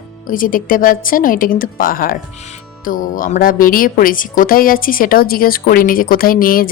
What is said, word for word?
ওই যে দেখতে পাচ্ছেন ওইটা কিন্তু পাহাড়। তো আমরা বেরিয়ে পড়েছি, কোথায় যাচ্ছি সেটাও জিজ্ঞেস করিনি যে কোথায় নিয়ে